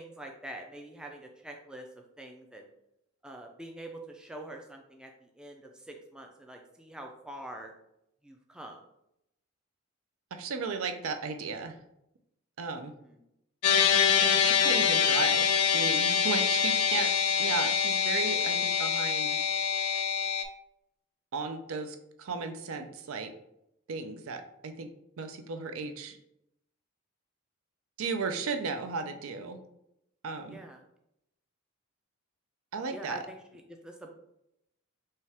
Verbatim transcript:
things like that, maybe having a checklist of things and, uh, being able to show her something at the end of six months and, like, see how far you've come. I actually really like that idea. Um, Mhm. and she can't even drive. I mean, like, she can't yeah, she's very, I think, behind on those common sense, like, things that I think most people her age do or should know how to do. Um, Yeah. I like Yeah, I that. think she is this a